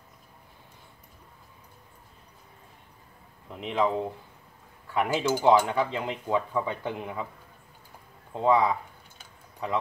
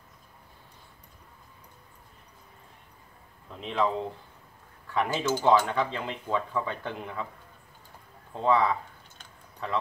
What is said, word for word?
ตอนนี้เราขันให้ดูก่อนนะครับยังไม่กวดเข้าไปตึงนะครับเพราะว่าถ้าเรา